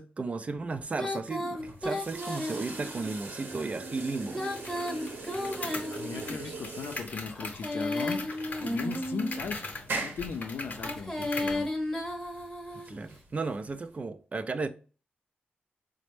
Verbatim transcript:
como hacer una zarza, así. Zarza es como cebollita con limoncito y ají limo. Mira qué rico suena porque nuestro chicharrón viene sin salsa. No tiene ninguna salsa. Claro. No, no, esto es como acá le